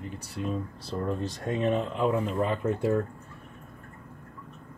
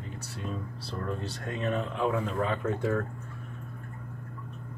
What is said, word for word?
You can see him, sort of. He's hanging out, out on the rock right there.